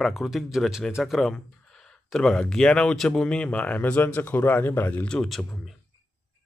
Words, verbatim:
प्राकृतिक रचनेचा क्रम तर बघा गियाना उच्चभूमी, मग ॲमेझॉनचं खोरं आणि ब्राझीलची उच्चभूमी.